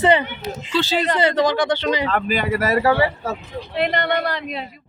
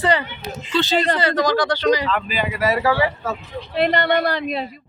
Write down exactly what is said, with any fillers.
খুশি হয়েছে তোমার কথা শুনে? আপনি আগে না এর কাবে এই না না না আমি আসি।